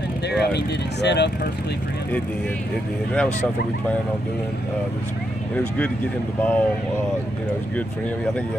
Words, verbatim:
And there, right. I mean, did it right. set up perfectly for him? It did. It did. And that was something we planned on doing. Uh, and it was good to get him the ball. Uh, you know, it was good for him. I think he had